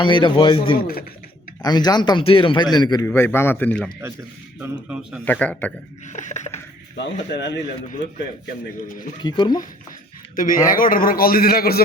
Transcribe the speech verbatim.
আমি এটা ভয়েস দিই, আমি জানতাম তুই এরকম ফাইজলামি করবি ভাই। বামাতে নিলাম টাকা টাকা কি করবো তুমি এগারোটার পর কল দিতে না করছো।